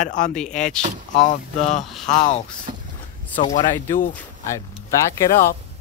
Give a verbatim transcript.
on the edge of the house. So what I do, I back it up